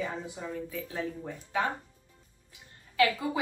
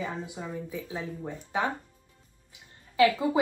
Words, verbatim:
hanno solamente la linguetta. Ecco,